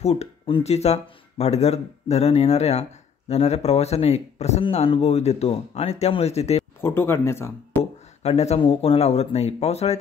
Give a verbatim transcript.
फूट उंचीचा भाटघर धरण येणाऱ्या जाणाऱ्या प्रवाशांना एक प्रसन्न अनुभव देतो आणि त्यामुळे तिथे फोटो काढण्याचा काढण्याचा मोह कोणाला आवरत नाही। पावसाळ्यात